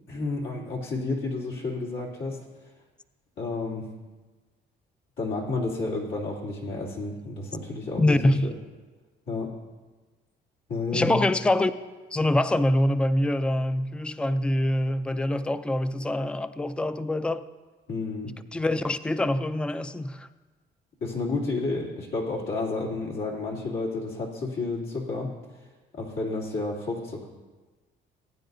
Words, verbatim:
oxidiert, wie du so schön gesagt hast, ähm, dann mag man das ja irgendwann auch nicht mehr essen. Und das ist natürlich auch nicht so Nee. schön. Ja, ja, Ich habe auch ja. jetzt gerade so eine Wassermelone bei mir da im Kühlschrank, die, bei der läuft auch, glaube ich, das äh, Ablaufdatum bald ab. Ich Hm. glaube, die werde ich auch später noch irgendwann essen. Ist eine gute Idee. Ich glaube, auch da sagen, sagen manche Leute, das hat zu viel Zucker, auch wenn das ja Fruchtzucker.